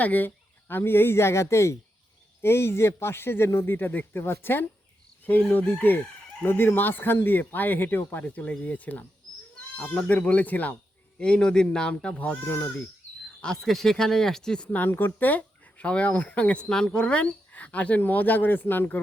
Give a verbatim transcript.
আগে আমি এই জায়গাতেই এই যে পাশে যে নদীটা দেখতে পাচ্ছেন সেই নদীতে নদীর মাঝখান দিয়ে পায়ে হেঁটেও পারে চলে গিয়েছিলাম। আপনাদের বলেছিলাম এই নদীর নামটা ভদ্র নদী। আজকে সেখানেই আসছি স্নান করতে। সবাই আমার সঙ্গে স্নান করবেন, আসেন মজা করে স্নান করবেন।